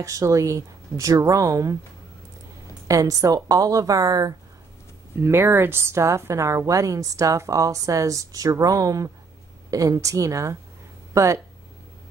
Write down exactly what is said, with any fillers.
actually Jerome. And so all of our marriage stuff and our wedding stuff all says Jerome and Tina. But